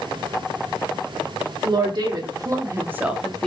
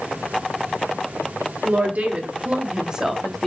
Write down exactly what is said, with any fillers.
Lord David flung himself at the